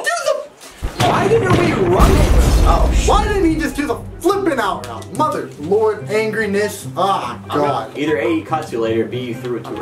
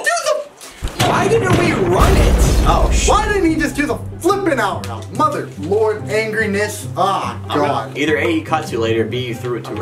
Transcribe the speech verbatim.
do the... Why didn't we run it? Oh, shit. Why didn't he just do the flipping out route? Mother, Lord, angriness. Ah, oh, God. Either A, he caught you later, B, you threw it to her.